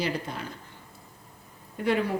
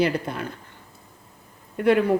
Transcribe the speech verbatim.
എടുത്താണ്. ഇതൊരു